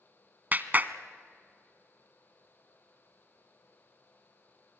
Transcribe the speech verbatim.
(no speech)